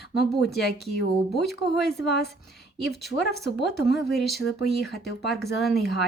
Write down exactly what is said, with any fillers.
мабуть, як і у будь-кого із вас. І вчора, в суботу, ми вирішили поїхати в парк Зелений Гай.